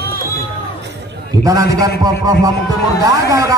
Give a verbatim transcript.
Kita nantikan Prof Lampung Timur gagal.